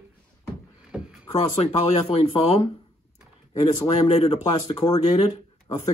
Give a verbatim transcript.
Cross-link polyethylene foam, and it's laminated to plastic corrugated.